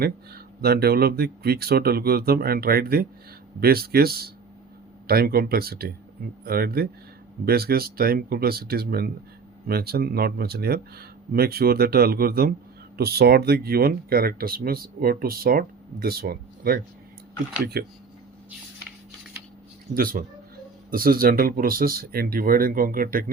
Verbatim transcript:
then develop the quicksort algorithm and write the best case time complexity. Write the best case time complexity is men mentioned, not mentioned here. Make sure that the algorithm to sort the given characters means or to sort this one, right? This one. This is general process in divide and conquer technique.